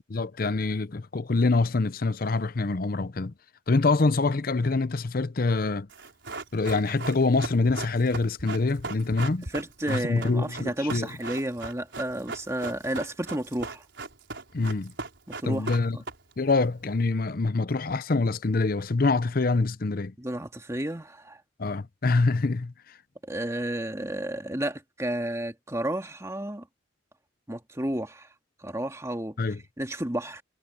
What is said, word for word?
بالظبط يعني ك- كلنا اصلا نفسنا بصراحه نروح نعمل عمره وكده. طب انت اصلا سبق ليك قبل كده ان انت سافرت آه، يعني حته جوه مصر، مدينه ساحليه غير اسكندريه اللي انت منها؟ سافرت مرسى آه، ما مطروح، اعرفش شرم تعتبر الشيخ. ساحليه ولا لا، آه، بس آه، لا سافرت مطروح. امم. طب مطروح. آه، ايه رايك يعني، ما ما- مطروح احسن ولا اسكندريه، بس بدون عاطفيه يعني الاسكندريه؟ بدون عاطفيه. اه. أه لا، ك... كراحه. مطروح كراحه و... ايوه. انك تشوف البحر.